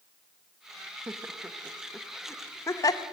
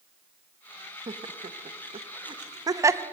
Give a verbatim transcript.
(no speech)